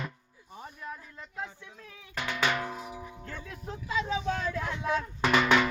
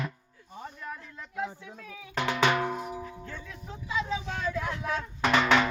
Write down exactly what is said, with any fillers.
आज आली लक्ष्मी गेली सुतार वाड्याला